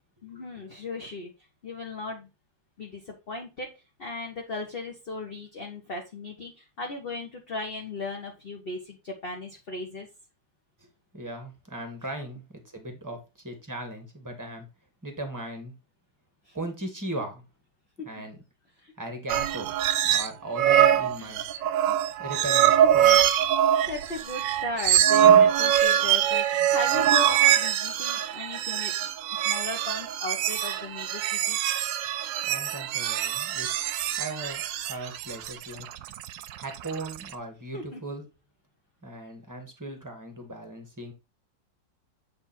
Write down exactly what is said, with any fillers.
Hmm, Joshi, you will not be disappointed, and the culture is so rich and fascinating. Are you going to try and learn a few basic Japanese phrases? Yeah, I'm trying. It's a bit of a challenge, but I'm determined. Konnichiwa and arigato are already in my repertoire. That's a good start. They will appreciate the effort. Have you thought about visiting any simi- smaller towns outside of the major cities? I'm considering it. I have heard places like Hakone are beautiful, and I'm still trying to balancing